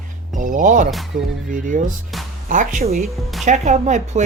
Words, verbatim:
a lot of cool videos. Actually, check out my playlist.